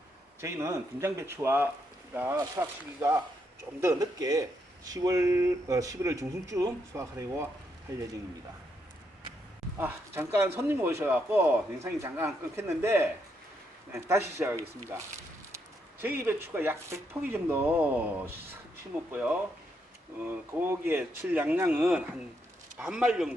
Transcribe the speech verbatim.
저희는 김장배추가 수확 시기가 좀 더 늦게 시월, 어, 십일월 중순쯤 수확하려고 할 예정입니다. 아, 잠깐 손님 오셔갖고 영상이 잠깐 끊겼는데 네, 다시 시작하겠습니다. 저희 배추가 약 백 포기 정도 심었고요. 어, 거기에 칠 양량은 한 반말 정도